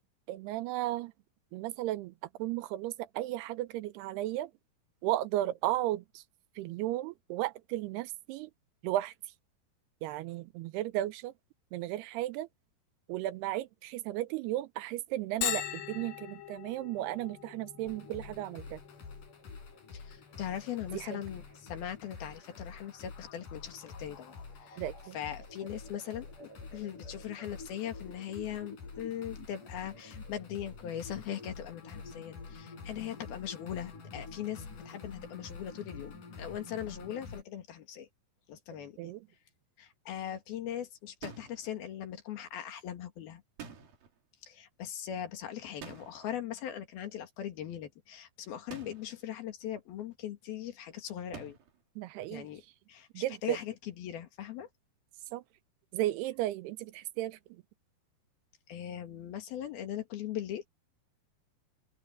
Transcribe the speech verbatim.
ان انا مثلا اكون مخلصه اي حاجه كانت عليا، واقدر اقعد في اليوم وقت لنفسي لوحدي، يعني من غير دوشه، من غير حاجه. ولما اعيد حسابات اليوم احس ان انا لا، الدنيا كانت تمام وانا مرتاحه نفسيا من كل حاجه عملتها. تعرفي انا دي حاجه. مثلا سمعت ان تعريفات الراحه النفسيه بتختلف من شخص للتاني طبعا. ده اكيد. ففي ناس مثلا بتشوف الراحه النفسيه في ان هي مم، تبقى ماديا كويسه، هي كده تبقى مرتاحه نفسيا، ان هي تبقى مشغوله. آه، في ناس بتحب انها تبقى مشغوله طول اليوم، آه، وانس انا مشغوله فانا كده مرتاحه نفسيا، خلاص تمام يعني. اوكي. آه في ناس مش بترتاح نفسيا الا لما تكون محققه احلامها كلها. بس بس هقول لك حاجه، مؤخرا مثلا انا كان عندي الافكار الجميله دي، بس مؤخرا بقيت بشوف الراحه النفسيه ممكن تيجي في حاجات صغيره قوي، ده حقيقي يعني مش محتاجه جدا. حاجات كبيره، فاهمه؟ صح. زي ايه طيب انت بتحسيها في ايه؟ آه مثلا ان انا كل يوم بالليل